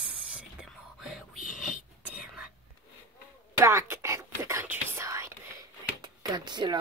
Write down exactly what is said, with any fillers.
Say them all. We hate them. Back at the countryside with Godzilla.